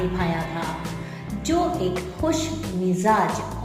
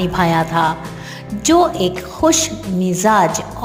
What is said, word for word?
निभाया था, जो एक खुश मिजाज